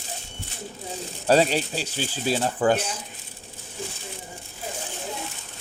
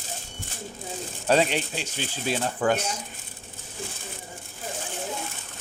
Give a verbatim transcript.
I think eight pastries should be enough for us. Yeah.